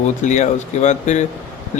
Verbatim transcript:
गूँथ लिया। उसके बाद फिर